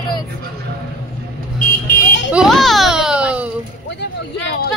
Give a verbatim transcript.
Whoa!